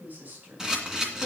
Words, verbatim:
resistor.